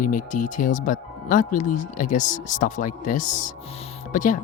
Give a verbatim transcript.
remake details, but not really, I guess, stuff like this. But yeah,